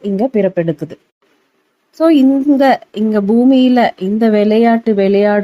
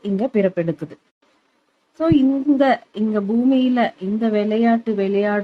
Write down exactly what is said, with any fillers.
இங்க பிறப்பெடுக்குது. ஸோ இங்க இங்க பூமியில இந்த விளையாட்டு விளையாடு